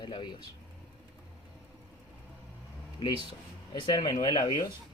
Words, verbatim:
de la BIOS. Listo. Este es el menú de la BIOS.